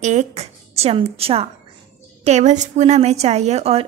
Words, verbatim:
एक चमचा table spoon हमें चाहिए और